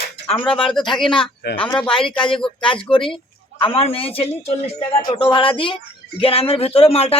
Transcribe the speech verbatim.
আমরা বাড়িতে থাকি না, আমরা বাইরে কাজে কাজ করি। আমার মেয়ে ছেলে চল্লিশ টাকা টোটো ভাড়া দিয়ে গ্রামের ভিতরে মালটা